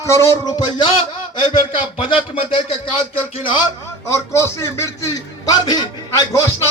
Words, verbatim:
करोड़ रुपया एबर का बजट में दे के काज कर और कोसी मिर्ची पर भी आई घोषणा